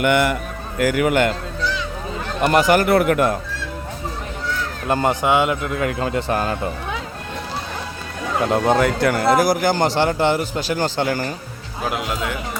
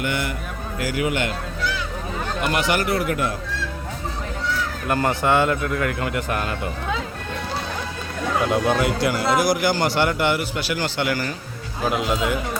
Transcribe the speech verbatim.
നല്ല എരിവുള്ള ആ മസാല ഇട്ട് കൊടുക്കട്ടോ. നല്ല മസാല ഇട്ടിട്ട് കഴിക്കാൻ പറ്റിയ സാധനം കേട്ടോ. കേട്ടോ വെറൈറ്റി ആണ്. അതിൽ കുറച്ച് ആ മസാല ഇട്ട ആ ഒരു സ്പെഷ്യൽ മസാലയാണ് ഇവിടെ ഉള്ളത്.